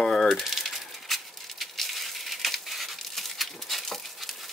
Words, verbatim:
card.